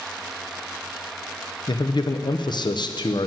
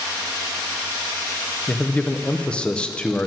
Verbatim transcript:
If I've given emphasis to our